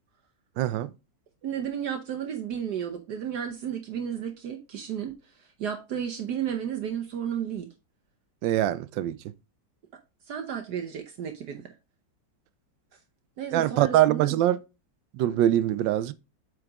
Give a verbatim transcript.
Aha. Nedim'in yaptığını biz bilmiyorduk dedim. Yani sizin ekibinizdeki kişinin yaptığı işi bilmemeniz benim sorunum değil. E yani tabii ki. Sen takip edeceksin ekibini. Neyse Yani sonrasında pazarlamacılar dur böleyim bir birazcık.